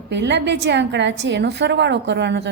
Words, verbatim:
પહેલાં બે જે આંકડા છે એનો સરવાળો કરવાનો.